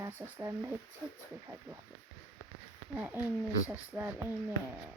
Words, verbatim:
seslerinde hiç hiçbir fark yoktur. Yani eyni sesler, eyni